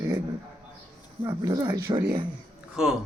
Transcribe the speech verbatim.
आपलं राजेश्वरी आहे. हो.